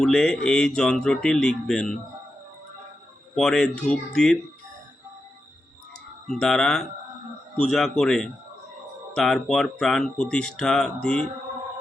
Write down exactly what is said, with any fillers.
খুলে এই যন্ত্রটি লিখবেন। পরে ধূপদীপ দ্বারা পূজা করে তারপর প্রাণ প্রতিষ্ঠা দি